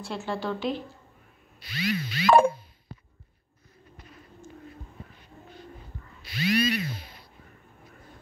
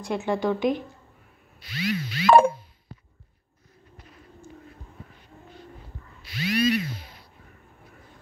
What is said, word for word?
చెట్లతోటి